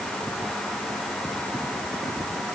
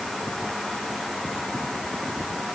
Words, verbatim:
(no speech)